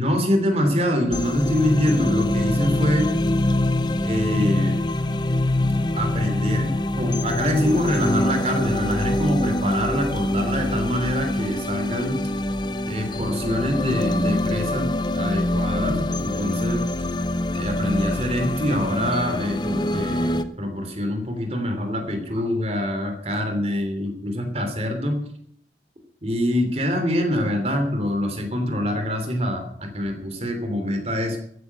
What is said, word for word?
No, sí es demasiado, y no te estoy mintiendo. Lo que hice fue eh, aprender, como acá decimos relajar la carne, relajar es como prepararla, cortarla de tal manera que salgan eh, porciones de, de presa adecuadas. Entonces eh, aprendí a hacer esto y ahora eh, como que proporciono un poquito mejor la pechuga, carne, incluso hasta cerdo. Y queda bien, la verdad, lo, lo sé controlar gracias a, a que me puse como meta eso.